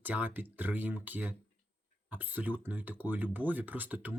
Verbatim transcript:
підтримки, абсолютної такої любові, просто тому,